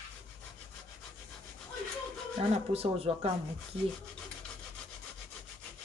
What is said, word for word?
Nana pousa ozwaka mukie.